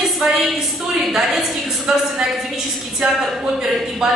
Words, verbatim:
В своей истории Донецкий государственный академический театр оперы и балета